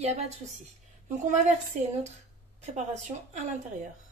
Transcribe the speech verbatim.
il n'y a pas de souci. Donc on va verser notre préparation à l'intérieur.